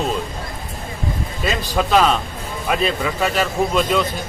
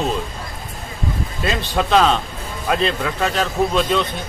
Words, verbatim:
તેમ છતાં આજે ભ્રષ્ટાચાર ખૂબ વધ્યો છે.